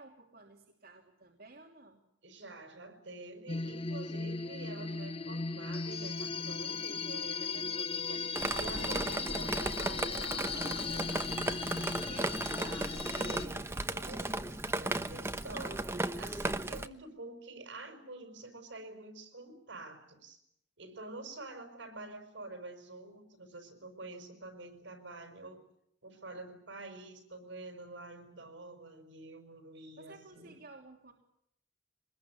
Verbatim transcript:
ocupando esse cargo também ou não? Já, já teve, inclusive ela já é formada em mecatrônica, engenharia mecatrônica. É muito bom que ah, inclusive você consegue muitos contatos. Então, não só ela trabalha fora, mas outros, assim, que eu conheço também trabalham por fora do país, estou ganhando lá em dólar, em euro e Você assim. conseguiu algum contato